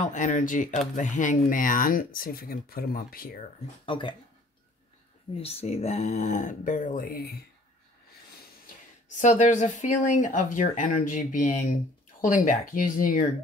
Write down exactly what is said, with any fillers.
energy of the Hangman. Let's see if we can put him up here. Okay. You see that? Barely. So there's a feeling of your energy being holding back, using your